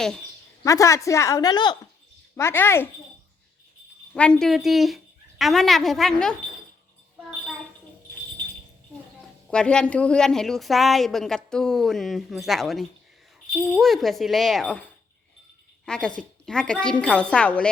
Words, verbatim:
มาถอดเสื้อออกเด้อลูกบอสเอ้ยวันดูตีเอามานับให้พังดูกว่าเพื่อนทูเพื่อนให้ลูกชายเบิ่งการ์ตูนมื้อเช้านี่อุ้ยเผื่อสิแล้วห้ากะสิห้ากะกินข้าวเช้าแล้ว